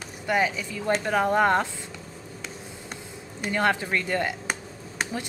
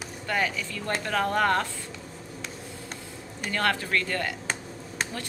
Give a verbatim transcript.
But if you wipe it all off, then you'll have to redo it.